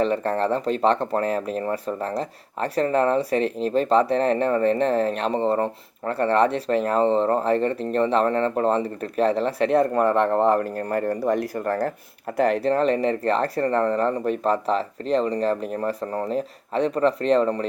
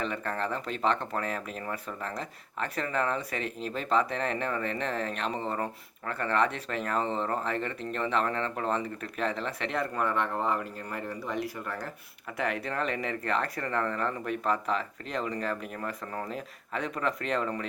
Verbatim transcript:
இருக்காங்க, அதான் போய் பார்க்க போனேன் அப்படிங்கிற மாதிரி சொல்கிறாங்க. ஆக்சிடென்ட் ஆனாலும் சரி, நீ போய் பார்த்தேன்னா என்ன என்ன ஞாபகம் வரும் உனக்கு? அந்த ராஜேஷ் பையன் ஞாபகம் வரும். அதுக்கடுத்து இங்கே வந்து அவன் நினைப்போட வாழ்ந்துக்கிட்டு இருப்பியா? இதெல்லாம் சரியாக இருக்குமா ராகவா அப்படிங்கிற மாதிரி வந்து வள்ளி சொல்கிறாங்க. அத்தை இதனால் என்ன இருக்குது, ஆக்சிடென்ட் ஆனதுனால போய் பார்த்தா ஃப்ரீயாக விடுங்க அப்படிங்கிற மாதிரி சொன்னோடனே அது எப்போ ஃப்ரீயாக விட முடியும்?